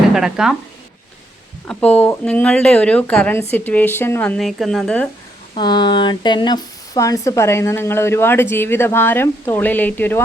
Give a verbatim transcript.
കാര്യങ്ങളിലേക്ക് കടക്കാം. അപ്പോൾ നിങ്ങളുടെ ഒരു കറണ്ട് സിറ്റുവേഷൻ വന്നേക്കുന്നത് ടെൻ ഓഫ് ഫണ്ട്സ് പറയുന്നത് നിങ്ങൾ ഒരുപാട് ജീവിതഭാരം തോളിലേറ്റി ഒരുപാട്